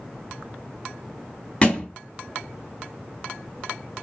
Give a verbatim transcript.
(no speech)